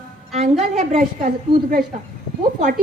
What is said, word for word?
angle है brush का, toothbrush का, वो फोर्टी